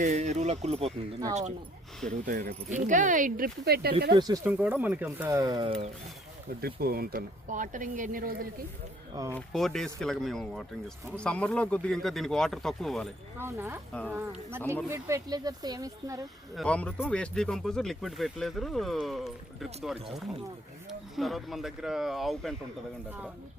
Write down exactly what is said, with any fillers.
ఎరువులా కుళ్ళిపోతుంది. Next పెరుగుతాయి రేపు. ఇంకా ఈ డ్రిప్ పెట్టారు కదా, డ్రిప్ సిస్టమ్ కూడా మనకి అంత డ్రిప్ ఉంటుంది. వాటరింగ్ ఎన్ని రోజులకి? ఫోర్ డేస్ కి ఇలాగ మేము వాటరింగ్ ఇస్తాం. సమ్మర్ లో కొద్దిగా ఇంకా దీనికి వాటర్ తక్కువ ఇవ్వాలి. అవునా? మరి లిక్విడ్ ఫెర్టిలైజర్స్ ఏమి ఇస్తున్నారు? అమృతం, waste decomposer, liquid fertiliser drip ద్వారా ఇస్తాం. తర్వాత మన దగ్గర ఆవు పెంట ఉంటుంది కండి అక్కడ.